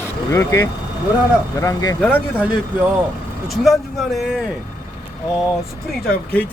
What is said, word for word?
열 개? 열하나. 열한 개? 열한 개 달려있고요. 중간중간에 어, 스프링 있잖아요. 게이트